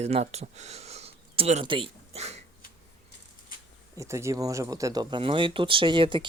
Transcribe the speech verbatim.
надто твердий. І тоді може бути добре. Ну і тут ще є такі